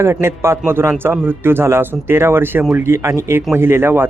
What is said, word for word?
घटनेत पाच मजुरांचा मृत्यू झाला असून तेरा वर्षीय मुलगी आणि एक महिलेला वाचवण्यात